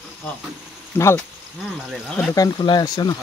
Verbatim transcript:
ভাল দোকান খোলাই আছে ন?